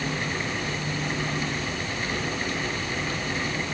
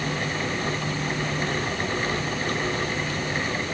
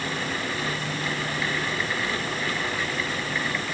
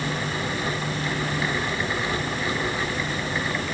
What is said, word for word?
(no speech)